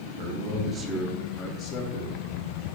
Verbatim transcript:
Very well, Monsieur, I accept it.